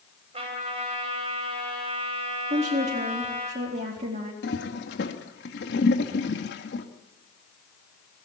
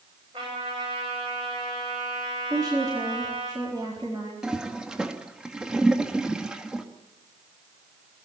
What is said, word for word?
When she returned, shortly after nine.